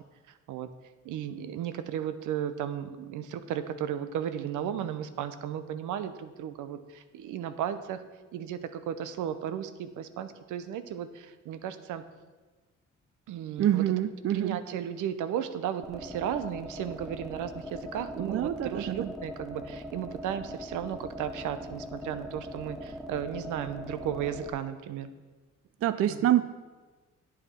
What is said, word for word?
Вот. И некоторые вот э, там инструкторы, которые вот говорили на ломаном испанском, мы понимали друг друга вот и на пальцах, и где-то какое-то слово по-русски, по-испански. То есть, знаете, вот мне кажется, м, вот это Мгм, мгм. принятие людей того, что да, вот мы все разные, все мы говорим на разных языках, но мы Ну вот да, да, да. дружелюбные как бы, и мы пытаемся все равно как-то общаться, несмотря на то, что мы э, не знаем другого языка, например. Да, то есть Вот. нам